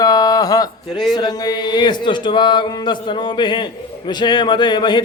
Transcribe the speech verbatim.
चिरैरङ्गैस्तुष्टुवागुन्दस्तनूभिः विषयमदेवहि